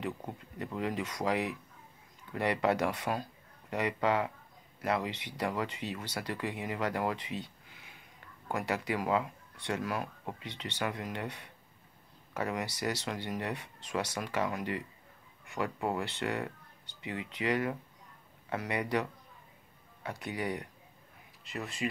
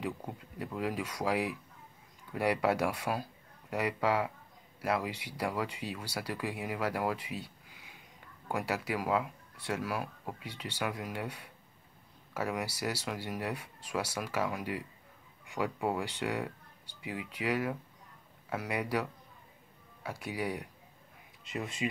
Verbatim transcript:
de couple, des problèmes de foyer, vous n'avez pas d'enfant, vous n'avez pas la réussite dans votre vie, vous sentez que rien ne va dans votre vie, contactez-moi seulement au plus deux cent vingt-neuf quatre-vingt-seize soixante-dix-neuf soixante quarante-deux. Votre professeur spirituel Ahmed Akilé. Je vous suis